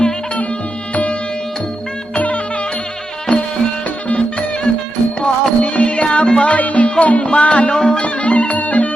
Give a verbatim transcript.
Kopi apa'y kong manon